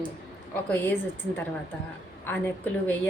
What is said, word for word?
ఒక ఏజ్ వచ్చిన తర్వాత ఆ నెక్కులు వేయ